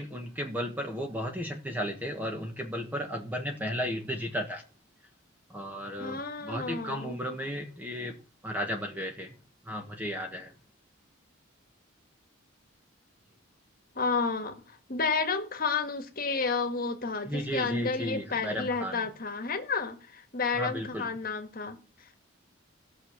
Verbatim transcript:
उनके बल पर वो बहुत ही शक्तिशाली थे और उनके बल पर अकबर ने पहला युद्ध जीता था और बहुत ही कम हाँ। उम्र में ये राजा बन गए थे। हाँ, मुझे याद है। हाँ, बैरम खान उसके अ, वो था जी जिसके जी जी अंदर जी, ये पैर बैरम रहता खान। था, है ना? हाँ, बैरम बिल्कुल। खान नाम था।